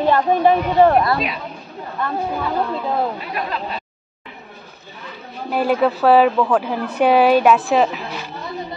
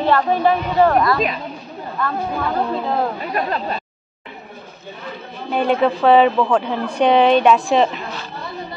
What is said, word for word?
Dạ bên đây cái đồ ăn ăn ngon thì đồ. Này là cà phê bộ hột hình chơi đa sợ.